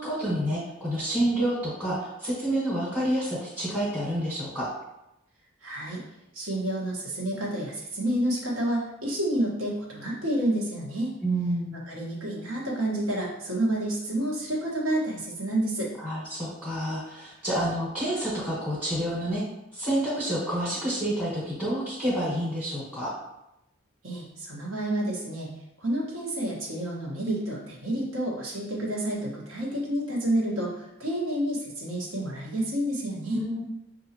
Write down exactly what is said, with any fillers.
ことにね、この診療とか説明の分かりやすさって違いってあるんでしょうか？はい。診療の進め方や説明の仕方は医師によって異なっているんですよね。うん。わかりにくいなと感じたら、その場で質問することが大切なんです。あ、そうか。じゃあ、あの、検査とかこう治療のね、選択肢を詳しく知りたいとき、どう聞けばいいんでしょうか？ええ、その場合はですね、この検査や治療のメリット、デメリットを教えてくださいと具体的に尋ねると、丁寧に説明してもらいやすいんですよね。うん。